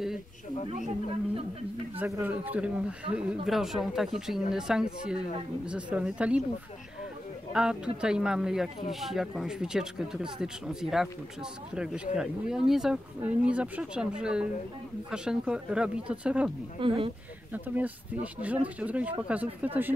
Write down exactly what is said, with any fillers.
którym grożą takie czy inne sankcje ze strony talibów, a tutaj mamy jakiś, jakąś wycieczkę turystyczną z Iraku czy z któregoś kraju. Ja nie, za, nie zaprzeczam, że Łukaszenko robi to, co robi. Mhm. Tak? Natomiast jeśli rząd chciał zrobić pokazówkę, to źle